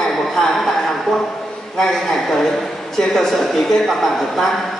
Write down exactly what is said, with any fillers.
Ngày một tháng tại Hàn Quốc ngay ngày tới trên cơ sở ký kết văn bản hợp tác.